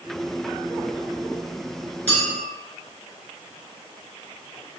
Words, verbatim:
(no speech)